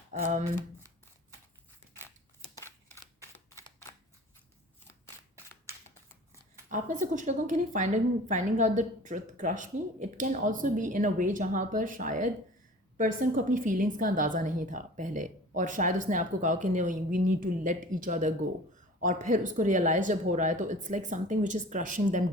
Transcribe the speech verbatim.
Um, आप में से कुछ लोगों के लिए finding finding out the truth crush me, it can also be in अ वे जहाँ पर शायद पर्सन को अपनी फीलिंग्स का अंदाज़ा नहीं था पहले, और शायद उसने आपको कहा कि नहीं we need to late each other गो, और फिर उसको रियलाइज़ जब हो रहा है तो it's like something which is crushing them